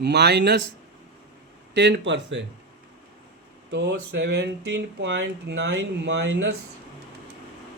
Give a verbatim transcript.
minus ten percent, तो seventeen point nine minus